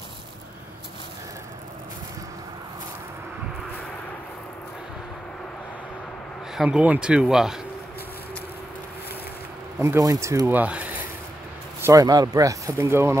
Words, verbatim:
I'm going to, uh, I'm going to, uh, sorry, I'm out of breath. I've been going